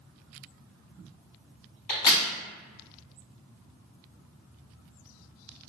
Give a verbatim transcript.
(no speech)